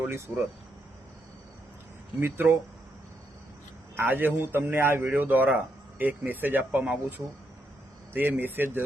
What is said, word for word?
સુરત મિત્રો, આજે હું તમને આ વિડીયો દ્વારા એક મેસેજ આપવા માંગુ છું. તે મેસેજ